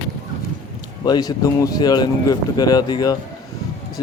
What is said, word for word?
ਬਾਈ ਸਿੱਧੂ ਮੂਸੇ ਵਾਲੇ ਨੂੰ ਗਿਫਟ ਕਰਿਆ ਸੀਗਾ।